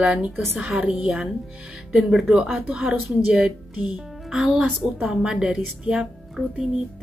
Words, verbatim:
menjalani keseharian, dan berdoa tuh harus menjadi alas utama dari setiap rutinitas.